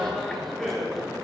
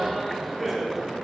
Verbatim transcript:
(no speech)